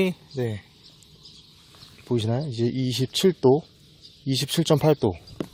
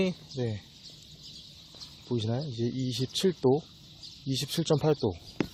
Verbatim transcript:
네, 보이시나요? 이제 이십칠 도, 이십칠 점 팔 도